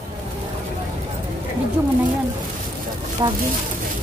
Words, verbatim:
Video mo na yan. Sabi.